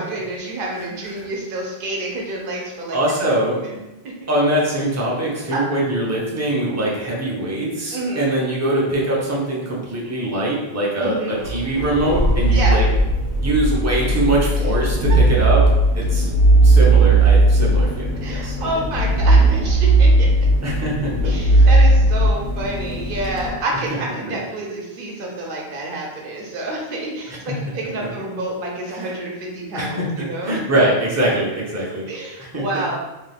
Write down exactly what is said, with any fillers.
goodness, you having a dream you're still skating 'cause your legs feel like Also, on that same topic too, Uh when you're lifting, like, heavy weights, and Mhm. then you go to pick up something completely light, like a a Mhm. TV remote, and you, Yeah. like, use way too much force to pick it up, it's similar, I have similar feeling, yes. Oh my gosh. That is so funny, yeah, I can I can definitely see something like that happening, so it's like picking up the remote like it's a hundred and fifty pounds, you know? Right, exactly, exactly. Wow.